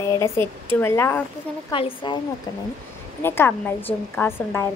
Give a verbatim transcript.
വളയുടെ സെറ്റും എല്ലാവർക്കും ഇങ്ങനെ കളിസാധനമൊക്കെ ഉണ്ടായിരുന്നു. പിന്നെ കമ്മൽ ജുംകാസ് ഉണ്ടായിരുന്നു.